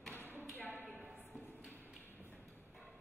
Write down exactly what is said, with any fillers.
Book है आपके पास।